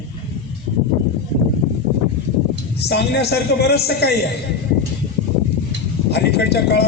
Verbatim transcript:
सांगण्यासारखं बरंचसं काही आहे. अलीकडच्या काळात